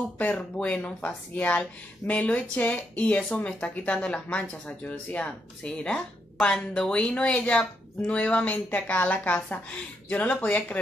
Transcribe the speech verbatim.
súper bueno, facial. Me lo eché y eso me está quitando las manchas. O sea, yo decía, ¿será? Cuando vino ella nuevamente acá a la casa, yo no lo podía creer.